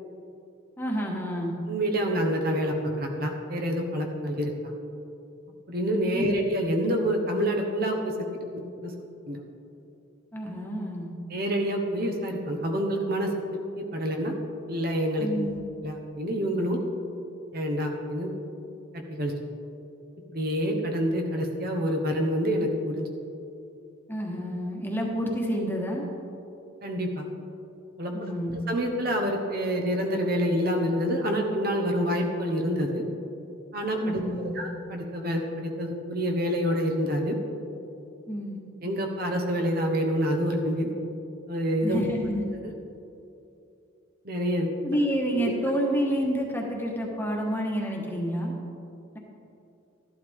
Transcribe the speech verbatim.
ஆஹஹ. உண்மையிலே அவங்க அங்க தான் வேலை பார்க்குறாங்களா? வேற எதுவும் பழக்கங்கள் இருக்கா? அப்படின்னு நேரடியா எந்த ஒரு தமிழ்நாடு ஃபுல்லா போய் சுத்திட்டு கூட சொல்லுவாங்க. ஆஹா. நேரடியா போய் விசாரிப்பாங்க. அவங்களுக்கு மனசு திருப்தி படலன்னா, இல்ல எங்களுக்கு ம். இல்ல அப்படின்னு இவங்களும் வேண்டாம் அப்படின்னு தட்டி கழிச்சு இப்படியே கடந்து கடைசியா ஒரு வரன் வந்து எனக்கு முடிஞ்சு. ஆஹா. எல்லாம் பூர்த்தி செய்ததா? கண்டிப்பா. சொல்லப்போனா அந்த ம். சமயத்துல அவருக்கு நிரந்தர வேலை இல்லாம இருந்தது. ஆனால் பின்னால் வரும் வாய்ப்புகள் இருந்தது. ஆனா ம்ஹ்ம். படித்தவர் தான். படித்த வே படித்ததுக்குரிய வேலையோட இருந்தாரு. ம். எங்கப்பா அரசு வேலை தான் வேணும்னு அது ஒரு அ இதோட முடிச்சது. நெறைய இது நீங்க தோல்வியிலேருந்து கத்துக்கிட்ட பாடமா நீங்க நினைக்கிறீங்களா?